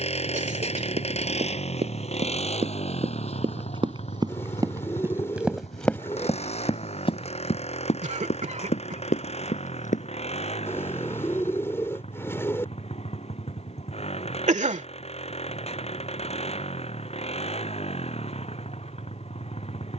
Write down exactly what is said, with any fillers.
(no speech)